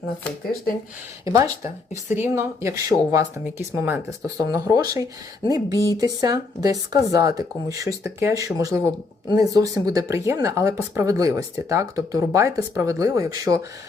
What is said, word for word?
на цей тиждень. І бачите, і все рівно, якщо у вас там якісь моменти стосовно грошей, не бійтеся десь сказати комусь щось таке, що, можливо, не зовсім буде приємне, але по справедливості, так? Тобто рубайте справедливо, якщо